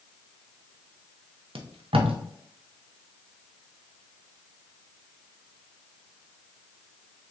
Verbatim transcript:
(no speech)